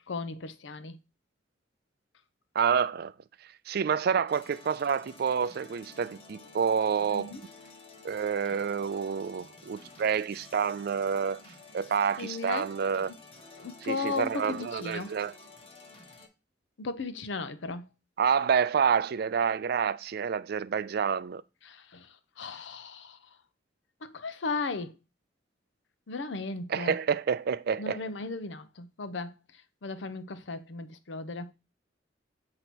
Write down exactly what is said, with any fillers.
con i persiani. Ah, sì, ma sarà qualche cosa tipo, sai, quegli stati tipo eh, U- Uzbekistan, eh, Sì, Pakistan. eh, un Sì, sì, po', un sarà po' più una zona del vicino, genere. un po' più vicino a noi però. Ah, beh, facile, dai, grazie, eh, l'Azerbaigian. Ma come fai? Veramente? Non avrei mai indovinato. Vabbè, vado a farmi un caffè prima di esplodere.